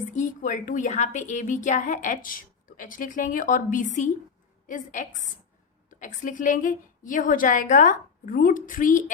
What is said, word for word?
Is equal to, यहाँ पे A B क्या है h, तो h लिख लेंगे, और बी सी इज x, तो x लिख लेंगे। ये हो जाएगा रूट थ्री